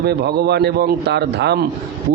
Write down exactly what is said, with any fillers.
ভগবান এবং তার ধাম